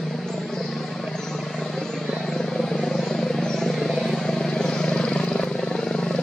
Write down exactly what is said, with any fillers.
(no speech)